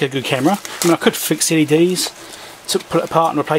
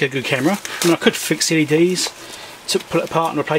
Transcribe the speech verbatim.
get a good camera. I mean, I could fix the L E Ds to pull it apart and replace